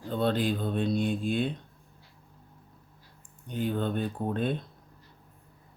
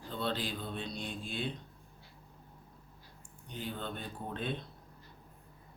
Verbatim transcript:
আবার এইভাবে নিয়ে গিয়ে এইভাবে করে